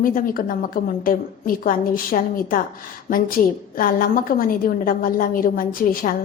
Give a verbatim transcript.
మీద మీకు నమ్మకం ఉంటే మీకు అన్ని విషయాల మీద మంచి నమ్మకం అనేది ఉండడం వల్ల మీరు మంచి విషయాలను